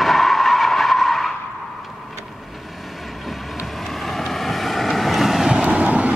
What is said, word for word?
(no speech)